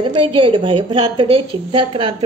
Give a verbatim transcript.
జనమేజయుడు భయభ్రాంతుడే, చింతాక్రాంతుడే.